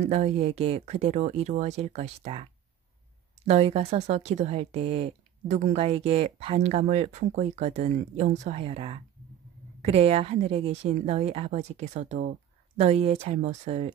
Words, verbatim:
너희에게 그대로 이루어질 것이다. 너희가 서서 기도할 때에 누군가에게 반감을 품고 있거든 용서하여라. 그래야 하늘에 계신 너희 아버지께서도 너희의 잘못을